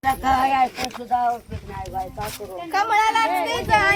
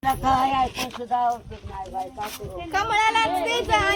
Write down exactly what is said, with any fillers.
काय ऐकून सुद्धा उपयोग नाही बाय.